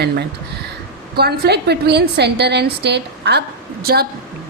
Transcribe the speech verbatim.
Amendment. Conflict between centre and state, अब जब